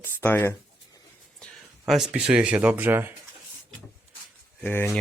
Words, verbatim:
odstaje, ale spisuje się dobrze. Nie